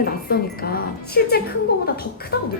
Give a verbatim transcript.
낯서니까 실제 큰 거보다 더 크다고 느껴요.